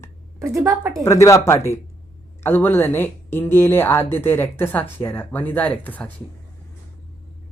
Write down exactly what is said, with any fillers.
പ്രതിഭ പട്ടേൽ പ്രതിഭ പാട്ടീൽ അതുപോലെ തന്നെ ഇന്ത്യയിലെ ആദ്യത്തെ രക്തസാക്ഷിയാര വനിതാ രക്തസാക്ഷി?